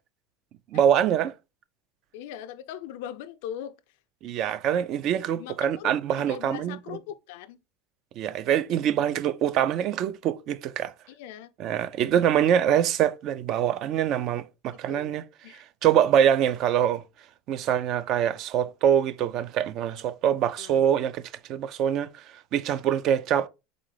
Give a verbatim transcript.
Bawaannya kan? Iya, tapi kan berubah bentuk. Iya, karena intinya kerupuk kan, Dimakan pun an bahan udah berasa utamanya kerupuk. kerupuk kan? Iya, itu inti bahan keru utamanya kan kerupuk gitu, Kak. Iya. Nah, itu namanya resep dari bawaannya, nama makanannya. Coba bayangin kalau misalnya kayak soto gitu kan, kayak misalnya soto, bakso, Mmm. yang kecil-kecil baksonya, dicampurin kecap.